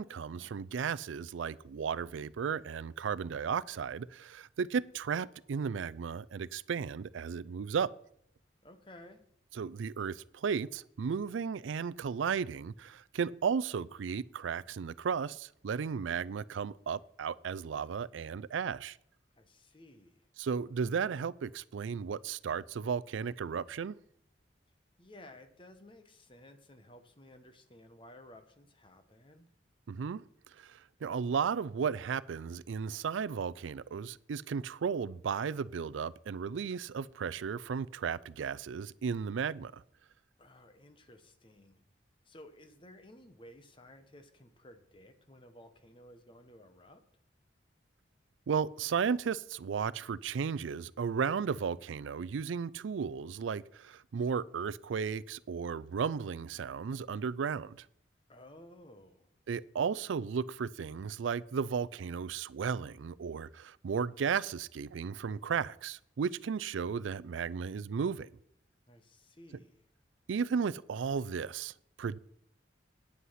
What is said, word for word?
comes from gases like water vapor and carbon dioxide that get trapped in the magma and expand as it moves up. Okay. So the Earth's plates, moving and colliding, can also create cracks in the crust, letting magma come up out as lava and ash. I see. So does that help explain what starts a volcanic eruption? Yeah, it does make sense and helps me understand why eruptions happen. Hmm. You know, a lot of what happens inside volcanoes is controlled by the buildup and release of pressure from trapped gases in the magma. Oh, interesting. So, is there any way scientists can predict when a volcano is going to erupt? Well, scientists watch for changes around a volcano using tools like more earthquakes or rumbling sounds underground. Oh, They also look for things like the volcano swelling or more gas escaping from cracks, which can show that magma is moving. I see. Even with all this,